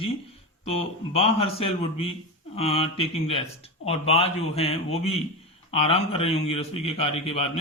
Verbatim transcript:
तो बा herself would be taking rest, और बा जो हैं वो भी आराम कर रही होंगी रसोई के कार्य के बाद में।